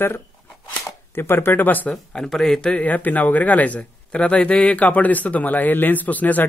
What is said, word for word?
तर ते परफेक्ट बसतं आणि परत इथं ह्या पिना वगैरे घालायचं आहे. तर आता इथे हे कापड दिसतं तुम्हाला, हे लेन्स पुसण्यासाठी